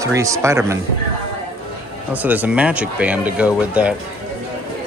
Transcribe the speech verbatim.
Three Spider-Man. Also, there's a magic band to go with that.